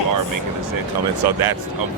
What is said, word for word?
are making this income, and so that's a